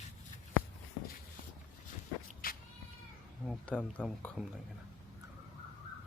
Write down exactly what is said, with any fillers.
เติมเติมคมหน่อยนะ